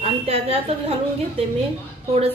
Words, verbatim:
आणि त्याच्यातच घालून घेते मी थोडं